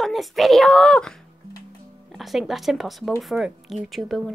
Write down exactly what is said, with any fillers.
on this video. I think that's impossible for a YouTuber.